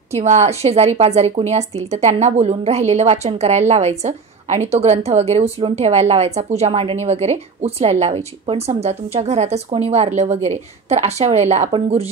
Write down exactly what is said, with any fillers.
किंवा शेजारी पाजारी कुणी असतील तर त्यांना बोलून राहिलेलं वाचन करायला लावायचं आणि तो ग्रंथ वगैरे उचलून ठेवायला लावायचा, पूजा मांडणी वगैरे उचलायला लावायची. पण समजा तुमच्या घरातच कोणी वारलं वगैरे तर अशा वेळेला आपण गुरुजी